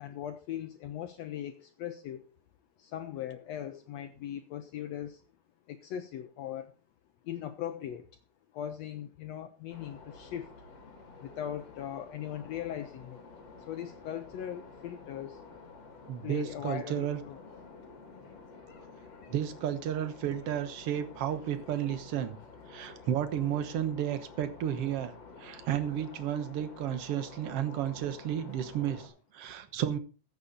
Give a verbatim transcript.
and what feels emotionally expressive somewhere else might be perceived as excessive or inappropriate, causing you know meaning to shift without uh, anyone realizing it. So these cultural filters play These a vital cultural role. these cultural filters shape how people listen, what emotion they expect to hear, and which ones they consciously unconsciously dismiss. So